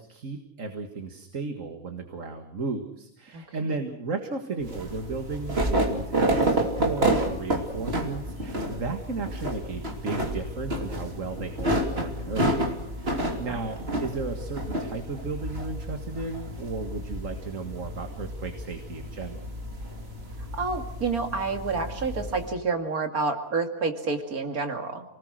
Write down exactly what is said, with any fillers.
keep everything stable when the ground moves. And then Okay. retrofitting older buildings with heavy support or reinforcements, that can actually make a big difference in how well they hold up during an earthquake. Now, is there a certain type of building you're interested in, or would you like to know more about earthquake safety in general? Oh, you know, I would actually just like to hear more about earthquake safety in general.